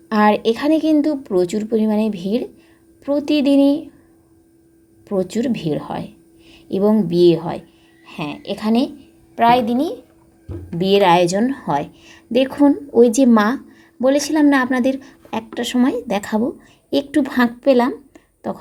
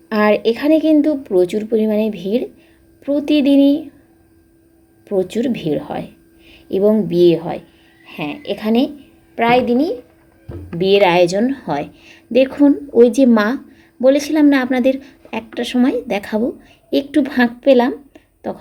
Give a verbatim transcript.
আর এখানে কিন্তু প্রচুর পরিমাণে ভিড়, প্রতিদিনই প্রচুর ভিড় হয় এবং বিয়ে হয়। হ্যাঁ, এখানে প্রায় দিনই বিয়ের আয়োজন হয়। দেখুন ওই যে মা, বলেছিলাম না আপনাদের একটা সময় দেখাবো, একটু ফাঁক পেলাম